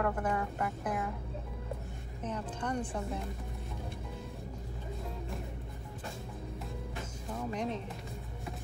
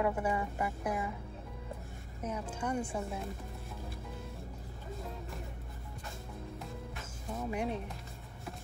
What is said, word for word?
Over there, back there. They have tons of them. So many.